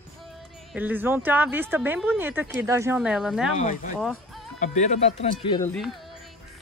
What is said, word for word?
Eles vão ter uma vista bem bonita aqui da janela, né, amor? Vai, vai. Ó. A beira da tranqueira ali.